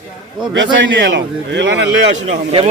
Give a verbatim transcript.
বেচাই নিয়ে এলাম এলানে লয়ে আসিনো আমরা।